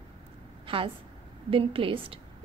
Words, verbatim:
has been placed